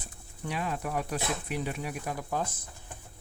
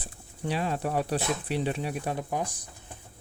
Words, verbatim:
nya atau auto seat windernya kita lepas.